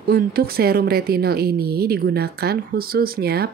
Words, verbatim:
Untuk serum retinol ini digunakan khususnya